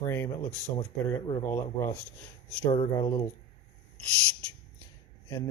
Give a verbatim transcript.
frame. It looks so much better. Got rid of all that rust. The starter got a little, and